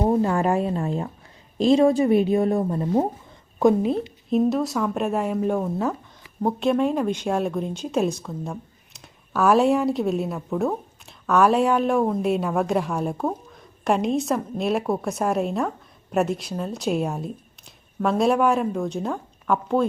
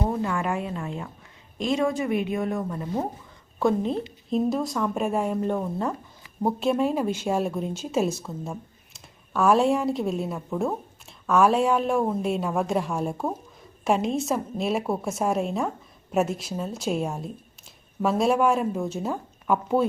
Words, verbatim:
ఓ నారాయణాయ. ఈరోజు వీడియోలో మనము కొన్ని హిందూ సాంప్రదాయంలో ఉన్న ముఖ్యమైన విషయాల గురించి తెలుసుకుందాం. ఆలయానికి వెళ్ళినప్పుడు ఆలయాల్లో ఉండే నవగ్రహాలకు కనీసం నెలకు ఒకసారైనా ప్రదక్షిణలు చేయాలి. మంగళవారం రోజున అప్పు